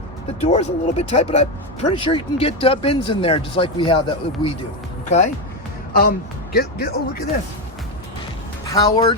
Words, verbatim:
The door's a little bit tight, but I'm pretty sure you can get uh, bins in there just like we have that we do, okay? Um, get, get, oh, look at this. Powered